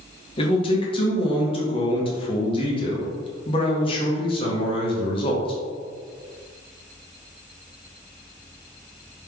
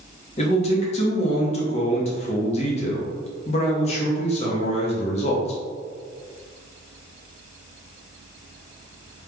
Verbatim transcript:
It will take too long to go into full detail, but I will shortly summarize the results.